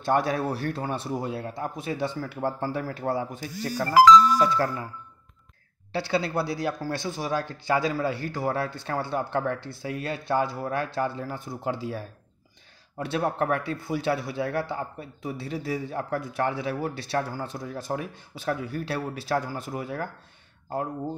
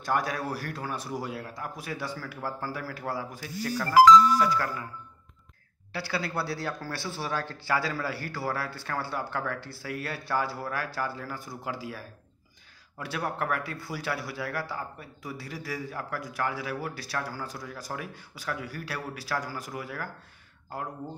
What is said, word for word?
Charger है वो heat होना शुरू हो जाएगा। तो आप उसे दस मिनट के बाद, पंद्रह मिनट के बाद आप उसे चेक करना, टच करना। टच करने के बाद यदि आपको महसूस हो रहा है कि चार्जर मेरा हीट हो रहा है, तो इसका मतलब आपका बैटरी सही है, चार्ज हो रहा है, चार्ज लेना शुरू कर दिया है। और जब आपका बैटरी फुल चार्ज हो जाएगा तो आपका तो धीरे धीरे आपका जो चार्जर है वो डिस्चार्ज होना शुरू हो जाएगा, सॉरी उसका जो हीट है वो डिस्चार्ज होना शुरू हो जाएगा और वो